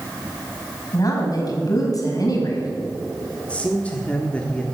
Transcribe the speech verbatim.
Not making boots, at any rate. It seemed to him that he had